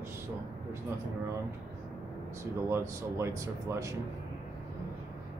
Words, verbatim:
So there's nothing around. See the lights, so lights are flashing.